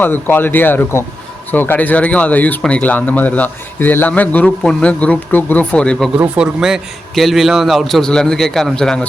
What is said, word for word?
அது குவாலிட்டியாக இருக்கும். ஸோ கடைசி வரைக்கும் அதை யூஸ் பண்ணிக்கலாம். அந்த மாதிரி தான் இது எல்லாமே. குரூப் ஒன்று, குரூப் டூ, குரூப் ஃபோர். இப்போ குரூப் ஃபோருக்குமே கேள்வியெலாம் வந்து அவுட் சோர்ஸ்லேருந்து கேட்க ஆரம்பிச்சிடறாங்க.